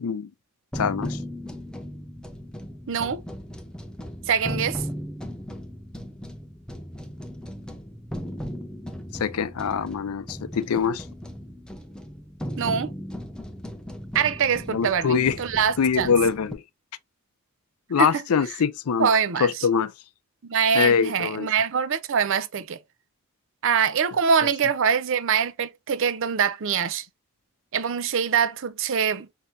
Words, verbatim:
Hmm. Salmas. No. Second guess. Second, uh, মানে হচ্ছে তৃতীয় মাস। No. আরেকটা গেস করতে পারবি। তো লাস্ট চান্স। তুই বলে ফেল। লাস্ট চান্স সিক্স মাস। ষষ্ঠ মাস। মায়ের হ্যাঁ মায়ের গর্ভে ছয় মাস থেকে। আহ এরকমও অনেকের হয় যে মায়ের পেট থেকে একদম দাঁত নিয়ে আসে এবং সেই দাঁত হচ্ছে